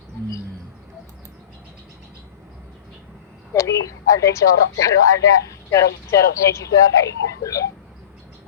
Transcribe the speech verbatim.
Hmm. Jadi ada corak-corak, ada corak-coraknya juga kayak gitu.